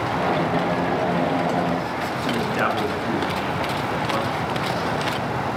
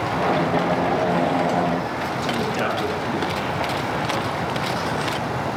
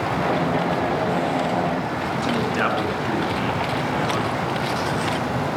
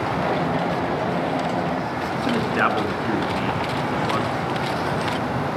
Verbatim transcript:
Double.